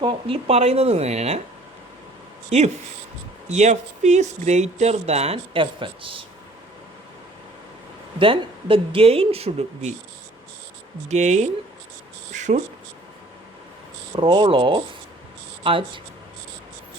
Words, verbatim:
അപ്പോൾ ഇതിൽ പറയുന്നത് ഇങ്ങനെയാണ്, if F is greater than F H then the gain should be gain should roll off at